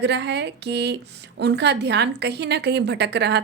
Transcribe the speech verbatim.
लग रहा है कि उनका ध्यान कहीं ना कहीं भटक रहा